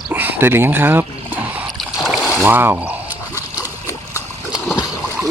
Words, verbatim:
ได้หรือยังครับว้าว